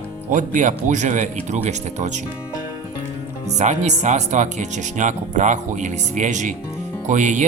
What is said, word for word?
odbija puževe i druge štetočine. Zadnji sastojak je češnjak u prahu ili svježi koji je